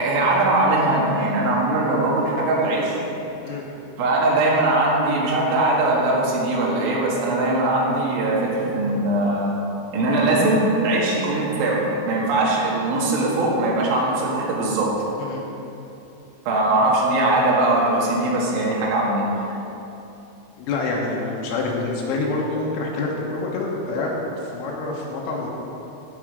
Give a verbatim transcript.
عدم اعملها، يعني انا عمري ما باكل حاجه بعيش. فانا دايما عندي مش عارف ده عاده ولا او سي دي ولا ايه، بس انا دايما عندي فكره ان ان انا لازم عيش يكون متساوي، ما ينفعش النص اللي فوق ما يبقاش على النص اللي تحت بالظبط. فمعرفش دي عاده بقى ولا او سي دي، بس يعني حاجه عامه. لا يعني مش عارف، بالنسبه لي برضه ممكن احكي لك تجربه كده. كنت قاعد في مره في مطعم